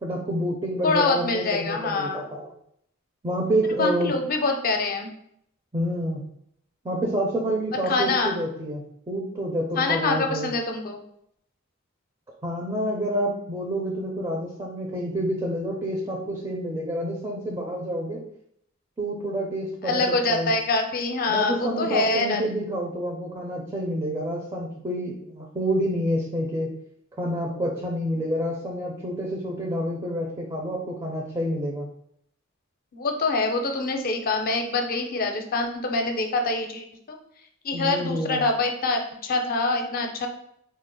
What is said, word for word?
But आपको boating थोड़ा वगैरह बहुत मिल वो जाएगा, करने का नहीं हाँ। पता। वहाँ पे एक और वहाँ के लोग भी बहुत प्यारे हैं। हम्म वहाँ पे साफ सफाई भी और काफी खाना, अच्छी रहती है। फूड तो जयपुर का खाना कहाँ का बहुत है। पसंद है तुमको? खाना अगर आप बोलोगे तो देखो, राजस्थान में कहीं पे भी चले जाओ टेस्ट आपको सेम मिलेगा। राजस्थान से बाहर जाओगे तो थोड़ा टेस्ट फर्क अलग हो पड़ता है। जाता है काफी, हाँ वो राजस्थान में तो तो आप है कहीं पे राज... भी खाओ तो आपको खाना अच्छा ही मिलेगा। राजस्थान की कोई होड़ ही नहीं है इसमें कि खाना आपको अच्छा नहीं मिलेगा। राजस्थान में आप छोटे से छोटे ढाबे पे बैठ के खा लो, आपको खाना अच्छा ही मिलेगा। वो तो है, वो तो तुमने सही कहा। मैं एक बार गई थी राजस्थान, तो मैंने देखा था ये चीज तो, कि हर दूसरा हम्म ढाबा इतना अच्छा था, इतना अच्छा